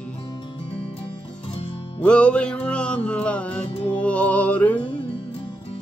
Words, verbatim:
Well, they run like water